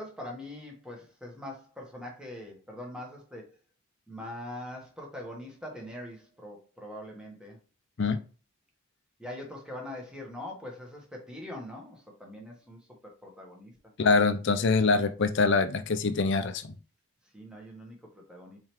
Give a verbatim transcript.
para mí, pues es más personaje, perdón, más este, más protagonista Daenerys, pro- probablemente. ¿Eh? Y hay otros que van a decir, no, pues es este Tyrion, ¿no? O sea, también es un súper protagonista. Claro, entonces la respuesta la verdad es que sí tenía razón. Sí, no hay un único protagonista.